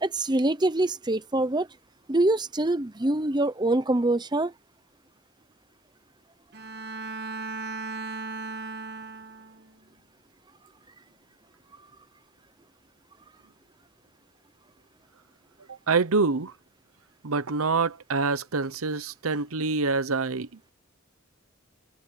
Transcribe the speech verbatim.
It's relatively straightforward. Do you still brew your own kombucha? I do, but not as consistently as I